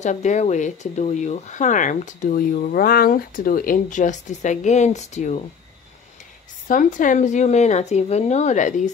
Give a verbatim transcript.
of their way to do you harm, to do you wrong, to do injustice against you. Sometimes you may not even know that these